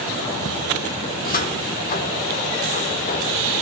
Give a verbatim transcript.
(no speech)